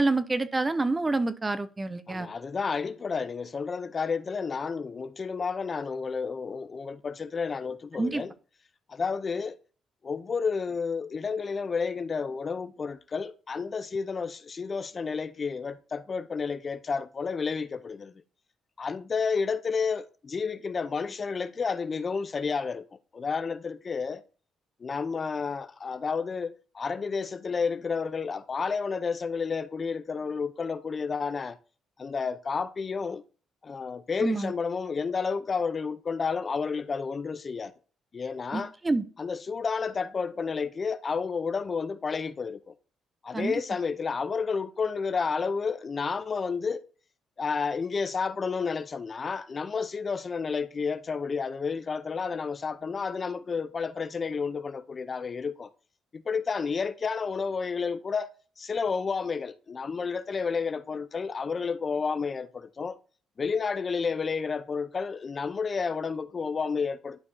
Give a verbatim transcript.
நமக்கு எடுத்தா தான் நம்ம உடம்புக்கு ஆரோக்கியம் இல்லையா? ஆமா. அதுதான் அடிப்படை. நீங்க சொல்றது காரியத்தில நான் முற்றிலுமாக நான் உங்கள உ உ உங்கள் பட்சத்திலே நான் ஒத்துப்போகிறேன். கண்டிப்பா. அதாவது ஒவ்வொரு இடங்களிலும் விளைகின்ற உணவுப் பொருட்கள் அந்த சீதனோஷ் சீதோஷ்ண நிலைக்கு வெட் தட்பவெட்ப நிலைக்கு ஏற்றார் போல விளைவிக்கப்படுகிறது. அந்த இடத்திலே ஜீவிக்கின்ற மனுஷர்களுக்கு அது மிகவும் சரியாக இருக்கும். உதாரணத்திற்கு நம்ம அதாவது அரபி தேசத்திலே இருக்கிறவர்கள், அ பாலைவன தேசங்களிலே குடியிருக்கிறவர்கள் உட்கொள்ளக்கூடியதான அந்த காப்பியும், அ ஆமா. பேரீச்சம்பழமும் எந்த அளவுக்கு அவர்கள் உட்கொண்டாலும் அவர்களுக்கு அது ஒன்றும் செய்யாது. ஏன்னா, நிச்சயம். அந்த சூடான தட்பவெட்ப நிலைக்கு அவங்க உடம்பு வந்து பழகி போயிருக்கும். அதே கண்டிப்பா. சமயத்தில அவர்கள் உட்கொள்ளுகிற அளவு நாம வந்து அ இங்கே சாப்பிடணும்னு நெனைச்சோம்னா, நம்ம சீதோஷண நிலைக்கு ஏற்றபடி அது வெயில் காலத்துலலாம் அத நம்ம சாப்பிட்டோம்னா, அது நமக்கு பல பிரச்சனைகள் உண்டு பண்ணக்கூடியதாக இருக்கும். இப்படித்தான் இயற்கையான உணவு வகைகளில் கூட சில ஒவ்வாமைகள், நம்மளிடத்திலே விளைகிற பொருட்கள் அவர்களுக்கு ஒவ்வாமை ஏற்படுத்தும். வெளிநாடுகளிலே விளைகிற பொருட்கள் நம்முடைய உடம்புக்கு ஒவ்வாமை ஏற்படுத்தும்.